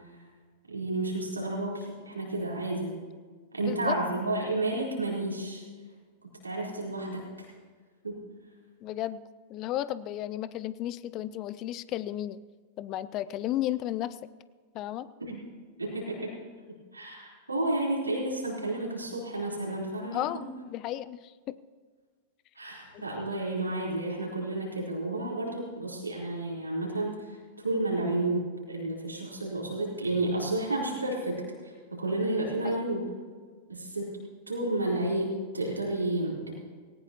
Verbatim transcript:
يعني مش مستغربة ك إحنا كده عادي، يعني بالظبط. تعرف اللي هو إيه مالِك ما ليش، كنت اتعرفتِ لوحدِك. بجد اللي هو طب يعني ما كلمتنيش ليه؟ طب انتي ما قلتيليش كلميني، طب ما انت كلمني انت من نفسك، فاهمة؟ هو يعني تلاقيه لسه مكلمِك الصبح مثلًا، فاهمة؟ اه دي حقيقة. لأ الله يعينه عادي إحنا كلنا كده، وهو برضه بُصّي أنا يعني عامةً طول ما العيوب اللي في الشخص اللي قصادِك يعني أصل إحنا مش perfect فكلنا هيبقى فينا أكيد. عيوب، بس طول ما العيب تقدري